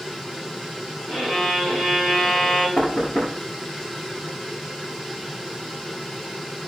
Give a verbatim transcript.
(no speech)